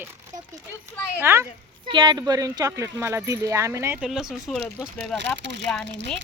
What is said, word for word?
हा Cadbury chocolate मला दिली. आम्ही नाही तर लसूण सोलत बसलोय बघा पूजा आणि मी.